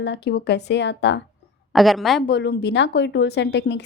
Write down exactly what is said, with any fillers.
कि वो कैसे आता। अगर मैं बोलूँ बिना कोई टूल्स एंड टेक्निक्स